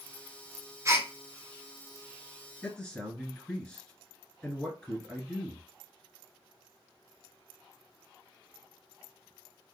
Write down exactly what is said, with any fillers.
Yet the sound increased, and what could I do?